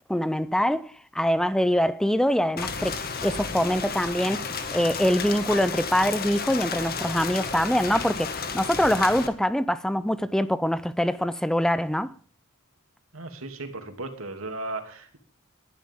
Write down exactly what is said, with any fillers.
fundamental, además de divertido, y además eso fomenta también eh, el vínculo entre padres e hijos y entre nuestros amigos también, ¿no? Porque nosotros los adultos también pasamos mucho tiempo con nuestros teléfonos celulares, ¿no? Ah, sí, sí, por supuesto. Yo,